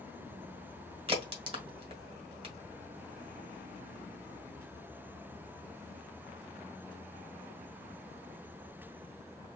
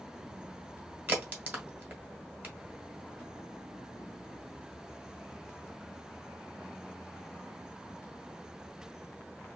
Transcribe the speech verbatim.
(no speech)